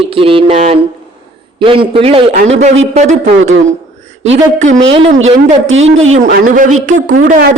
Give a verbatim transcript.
இருக்கிறேன். நான் என் பிள்ளை அனுபவிப்பது போதும். இதற்கு மேலும் எந்த தீங்கையும் அனுபவிக்க கூடாது